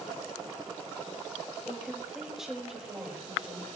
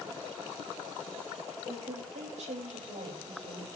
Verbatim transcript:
A complete change of life was like